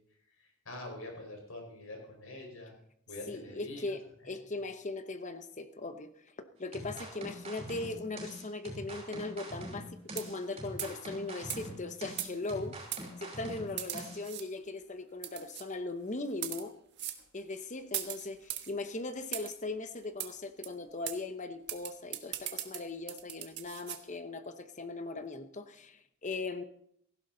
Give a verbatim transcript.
Ah, voy a pasar toda mi vida con ella, voy a Sí, tener es hijos. que es que imagínate, bueno, sí, obvio. Lo que pasa es que imagínate una persona que te miente en algo tan básico como andar con otra persona y no decirte, o sea, hello, si están en una relación y ella quiere salir con otra persona, lo mínimo es decirte. Entonces, imagínate si a los seis meses de conocerte, cuando todavía hay mariposa y toda esta cosa maravillosa que no es nada más que una cosa que se llama enamoramiento, eh,